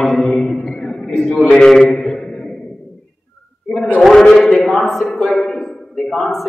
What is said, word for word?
It's too late. Even in the old age, they can't sit quietly. They can't sit.